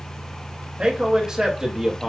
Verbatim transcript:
Heiko accepted the apology.